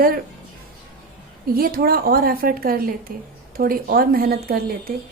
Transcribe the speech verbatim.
अगर ये थोड़ा और एफर्ट कर लेते, थोड़ी और मेहनत कर लेते